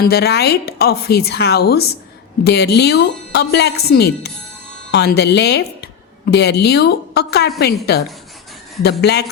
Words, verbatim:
On the right of his house there lived a blacksmith. On the left there lived a carpenter. The blacksmith